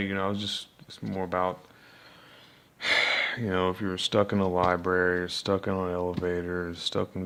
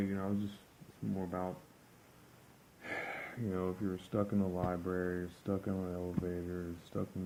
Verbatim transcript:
You know, it's just it's more about, you know, if you're stuck in a library, or stuck in an elevator, or stuck in